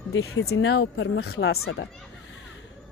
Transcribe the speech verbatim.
د ښځینه او پر مخ خلاصه ده.